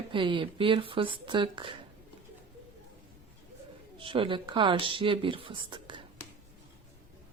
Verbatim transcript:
tepeye bir fıstık, şöyle karşıya bir fıstık.